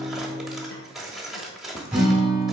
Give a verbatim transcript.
(no speech)